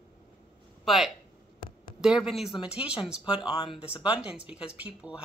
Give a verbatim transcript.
But there have been these limitations put on this abundance because people